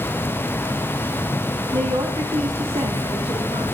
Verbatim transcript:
The aortic is the center.